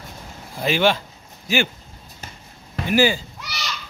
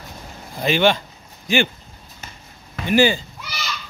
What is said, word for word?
Ahí va. Jeep. Ini.